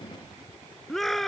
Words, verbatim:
No!